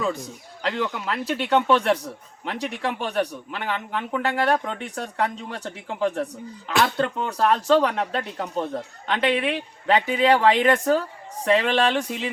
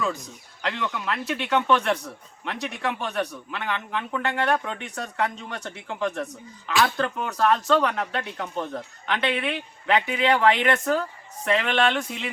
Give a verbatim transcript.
అవి ఒక మంచి డికంపోజర్స్ మంచి డికంపోజర్స్ మనం అనుకుంటాం కదా, producers consumers decomposers. Arthropods also one of the decomposer. అంటే ఇది బ్యాక్టీరియా, వైరస్, శైవలాలు, సిలిండర్